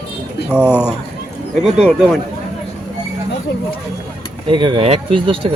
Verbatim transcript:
ও এবার তো দোকান এই কাকা এক পিস দশ টাকা